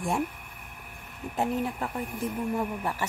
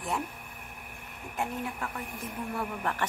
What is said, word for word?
Yan. Kanina pa ako hindi bumababa kasi